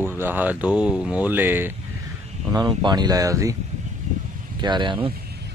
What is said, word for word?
ਆਹ ਦੋ ਮੋਹਲੇ ਉਹਨਾਂ ਨੂੰ ਪਾਣੀ ਲਾਇਆ ਸੀ ਕਿਆਰਿਆਂ ਨੂੰ।